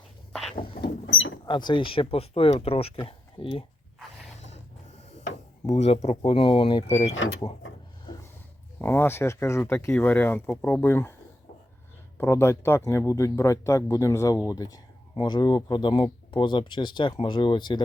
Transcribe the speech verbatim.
А цей ще постояв трошки і був запропонований перекупу. У нас, я ж кажу, такий варіант. Попробуємо продати так, не будуть брати так, будемо заводити. Можливо, продамо по запчастях, можливо, ціля